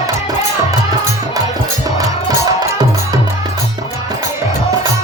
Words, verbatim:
(no speech)